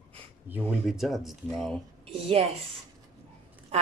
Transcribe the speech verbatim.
You will be judged now. Yes,